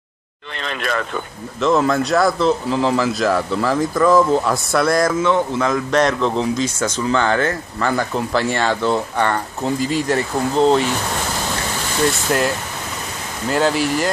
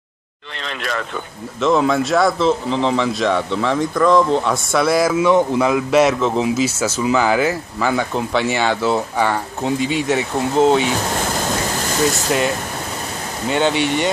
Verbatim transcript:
Dove hai mangiato? Dove ho mangiato non ho mangiato, ma mi trovo a Salerno, un albergo con vista sul mare. Mi hanno accompagnato a condividere con voi queste meraviglie.